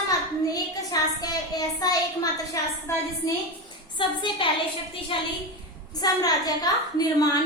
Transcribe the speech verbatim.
एक शासक ऐसा एकमात्र शासक था जिसने सबसे पहले शक्तिशाली साम्राज्य का निर्माण